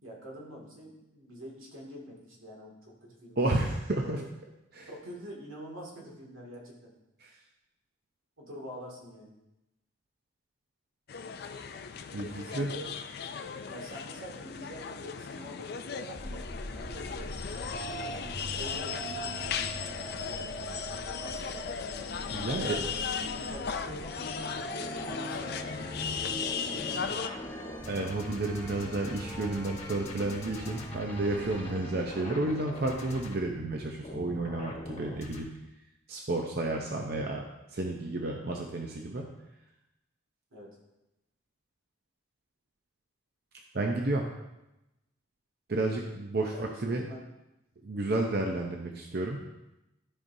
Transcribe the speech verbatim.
Ya kadın lobisi bize işkence etmekti işte yani o çok kötü filmler. O Çok kötü değil, inanılmaz kötü filmler gerçekten. Oturup ağlarsın yani. Ya sen mesela filmler izleyeceksin, muhabbet edeceksin, muhabbet edeceksin. Şeyler Ne? Evet, hobilerim biraz daha iş yönünden törpülendiği için ben de yapıyorum benzer şeyler. O yüzden farklı hobiler edinmeye çalışıyoruz. Oyun oynamak gibi, ne bileyim, spor sayarsan veya seninki gibi, masa tenisi gibi. evet. Ben gidiyorum. Birazcık boş Evet, vaktimi ben güzel değerlendirmek istiyorum.